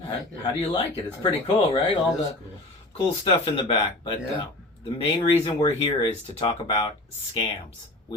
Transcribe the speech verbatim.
How, how do you like it? It's pretty cool, right? All the cool. cool stuff in the back. But yeah. uh, the main reason we're here is to talk about scams.